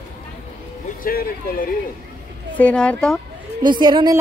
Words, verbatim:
Muy chévere el colorido. Sí, ¿no es cierto? Lo hicieron en la